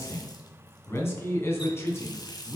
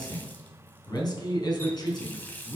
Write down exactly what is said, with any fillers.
Kerensky is retreating.